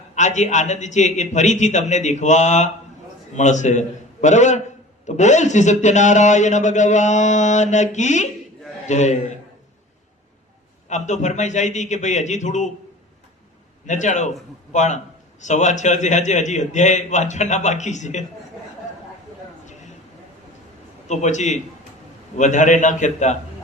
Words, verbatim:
આ જે આનંદ છે એ ફરીથી તમને દેખવા મળશે. બરાબર? તો બોલ શ્રી સત્યનારાયણ ભગવાન કી જય. આમ તો ફરમાઈશ આવી હતી કે ભાઈ હજી થોડું નચાડો, પણ સવા છ થયા છે, હજી અધ્યાય વાંચવાના બાકી છે, તો પછી વધારે ન ખેંચતા